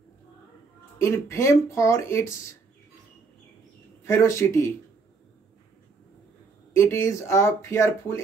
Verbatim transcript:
in fame for its ferocity. It is a fearful